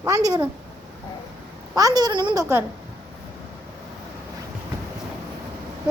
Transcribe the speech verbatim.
வாந்தி வரும் வாந்தி வரும் நிமிந்து உட்காரு.